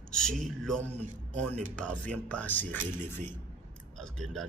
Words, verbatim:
si l'homme, on ne parvient pas à se relever, parce que dans